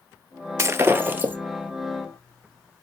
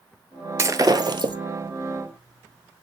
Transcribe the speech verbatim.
(no speech)